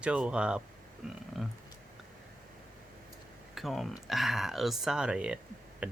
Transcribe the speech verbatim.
โจครับคอมอ่าเออร์ซ่าเรด